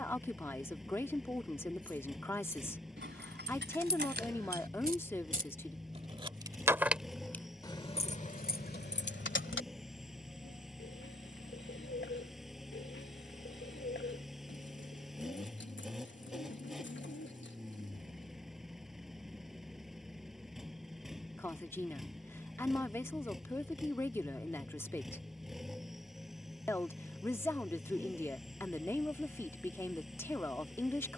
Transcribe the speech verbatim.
occupy is of great importance in the present crisis. I tender not only my own services to the Carthagena, and my vessels are perfectly regular in that respect. Resounded through India, and the name of Lafitte became the terror of English